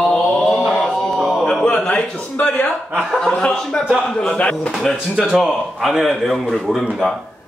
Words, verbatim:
엄청 나갔습니다. 야 뭐야 나이키 신발이야? 아, 신발 자, 나, 네, 진짜 저 안에 내용물을 모릅니다.